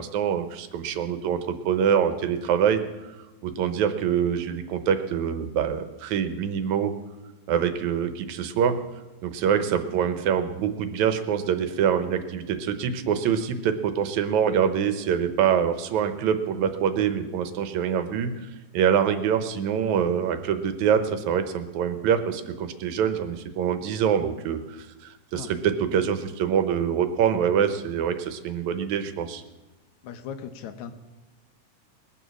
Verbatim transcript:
l'instant, comme je suis en auto-entrepreneur, en télétravail, autant dire que j'ai des contacts euh, bah, très minimaux avec euh, qui que ce soit. Donc c'est vrai que ça pourrait me faire beaucoup de bien, je pense, d'aller faire une activité de ce type. Je pensais aussi peut-être potentiellement regarder s'il n'y avait pas alors, soit un club pour de la trois D, mais pour l'instant, j'ai rien vu. Et à la rigueur, sinon, euh, un club de théâtre, ça, c'est vrai que ça me pourrait me plaire parce que quand j'étais jeune, j'en ai fait pendant dix ans. Donc euh, ça serait peut-être l'occasion justement de reprendre. Ouais, ouais, c'est vrai que ça serait une bonne idée, je pense. Bah, je vois que tu as plein